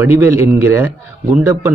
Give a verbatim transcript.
வடிவேல் என்கிற குண்டப்பன்